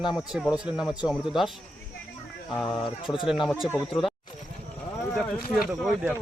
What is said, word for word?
নাম হচ্ছে বড় ছেলের নাম হচ্ছে অমৃত দাস আর ছোট ছেলের নাম হচ্ছে পবিত্র দাস।